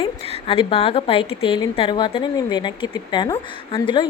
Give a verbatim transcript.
అది బాగా పైకి తేలిన తర్వాతనే నేను వెనక్కి తిప్పాను. అందులో